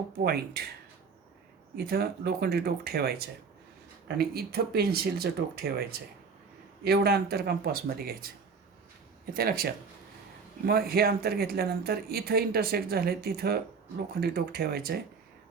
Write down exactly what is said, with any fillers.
Point इथं लोखंडी टोक ठेवायचं आहे आणि इथं पेन्सिलचं टोक ठेवायचं आहे. एवढं अंतर कंपासमध्ये घ्यायचं, येते लक्षात. मग हे अंतर घेतल्यानंतर इथं इंटरसेक्ट झालं आहे तिथं लोखंडी टोक ठेवायचं आहे